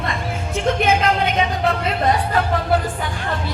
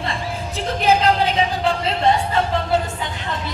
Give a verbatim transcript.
Cukup biarkan mereka terbang bebas tanpa merusak habitat.